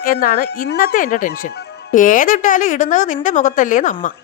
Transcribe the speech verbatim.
എന്നാണ് ഇന്നത്തെ എൻ്റെ ടെൻഷൻ. ഏതിട്ടാലും ഇടുന്നത് നിന്റെ മുഖത്തല്ലേന്ന് അമ്മ.